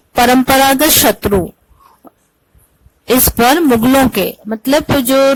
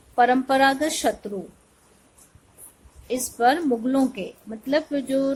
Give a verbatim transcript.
परंपरागत शत्रु इस पर मुगलों के, मतलब जो